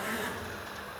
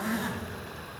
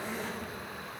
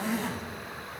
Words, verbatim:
(no speech)